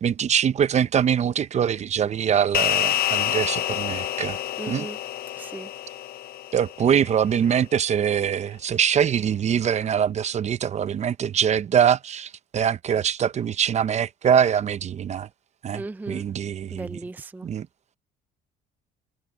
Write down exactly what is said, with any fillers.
venticinque trenta minuti tu arrivi già lì al- all'ingresso per Mecca. Mm? Mhm, sì. Per cui probabilmente se, se scegli di vivere in Arabia Saudita, probabilmente Jeddah è anche la città più vicina a Mecca e a Medina. Eh? Mhm, Quindi bellissimo. mm,